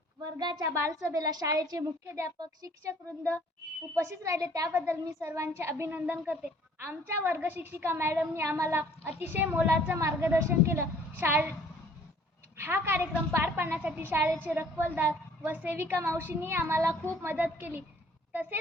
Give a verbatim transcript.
वर्गाच्या बालसभेला शाळेचे मुख्याध्यापक, शिक्षक वृंद उपस्थित राहिले, त्याबद्दल मी सर्वांचे अभिनंदन करते. आमच्या वर्ग शिक्षिका मॅडमनी आम्हाला अतिशय मोलाचं मार्गदर्शन केलं. शाळे हा कार्यक्रम पार पाडण्यासाठी शाळेचे रखवालदार व सेविका मावशींनी आम्हाला खूप मदत केली. तसेच